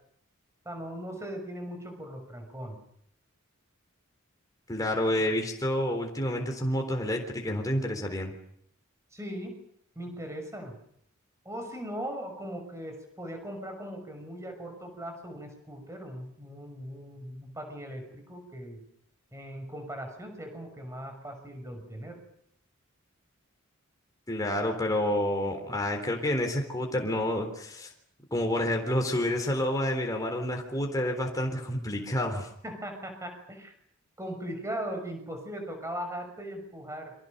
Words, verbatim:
O sea, no, no se detiene mucho por lo trancón. Claro, he visto últimamente estas motos eléctricas, ¿no te interesarían? Sí, me interesan. O si no, como que s- podía comprar como que muy a corto plazo un scooter, un, un, un- un patín eléctrico que en comparación sería como que más fácil de obtener. Claro, pero ay, creo que en ese scooter no, como por ejemplo subir esa loma de Miramar a una scooter es bastante complicado. Complicado, que imposible, toca bajarte y empujar.